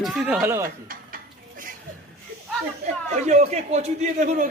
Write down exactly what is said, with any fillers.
ভালোবাসি। ওই যে ওকে কচু দিয়ে দেখুন।